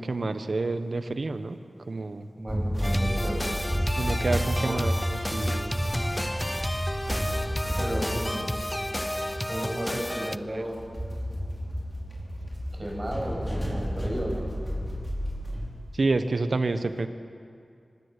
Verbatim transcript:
quemarse de, de frío, ¿no? Como uno queda con quemado. Quemado, frío. Sí, es que eso también estoy pensando.